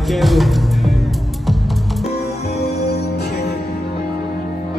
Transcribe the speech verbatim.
Two.